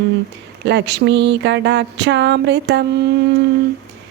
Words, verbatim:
Lakshmi కటాక్షామృతం